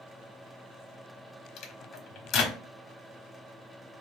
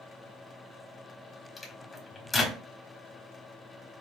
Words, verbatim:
(no speech)